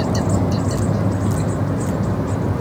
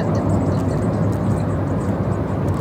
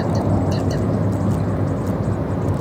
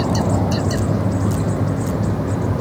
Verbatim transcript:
(no speech)